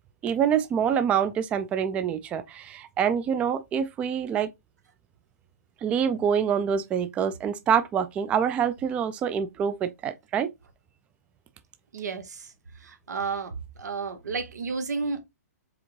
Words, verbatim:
Even a small amount is hampering the nature. And you know, if we like leave going on those vehicles and start walking, our health will also improve with that, right? Yes. Uh, uh, like using